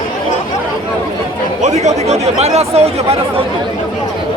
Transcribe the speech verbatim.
ওদিকে ওদিকে ওদিকে বাইরে রাস্তা ওইদিকে বাইরে রাস্তা ওইদিকে